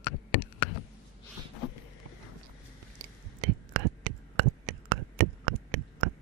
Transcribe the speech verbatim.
テカテカテカテカテカテ